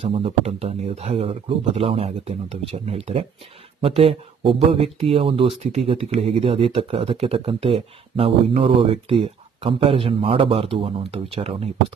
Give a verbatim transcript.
ಸಂಬಂಧಪಟ್ಟಂಥ ನಿರ್ಧಾರಗಳು ಬದಲಾವಣೆ ಆಗುತ್ತೆ ಅನ್ನೋಂಥ ವಿಚಾರನ ಹೇಳ್ತಾರೆ. ಮತ್ತೆ ಒಬ್ಬ ವ್ಯಕ್ತಿಯ ಒಂದು ಸ್ಥಿತಿಗತಿಗಳು ಹೇಗಿದೆ ಅದೇ ತಕ್ಕ ಅದಕ್ಕೆ ತಕ್ಕಂತೆ ನಾವು ಇನ್ನೋರ್ವ ವ್ಯಕ್ತಿ ಕಂಪ್ಯಾರಿಸನ್ ಮಾಡಬಾರ್ದು ಅನ್ನುವಂಥ ವಿಚಾರವನ್ನು ಈ ಪುಸ್ತಕ